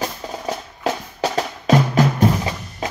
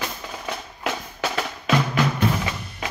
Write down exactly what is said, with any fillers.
(no speech)